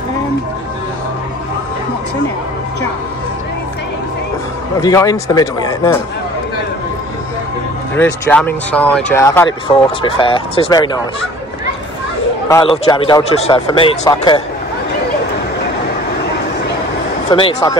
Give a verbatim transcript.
Um, what's in it? Jam. Have you got into the middle yet? No. There is jam inside, yeah. I've had it before, to be fair. It is very nice. I love jammy dodgers, so for me it's like a... For me it's like a